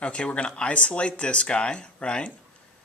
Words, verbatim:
Okay, we're going to isolate this guy, right?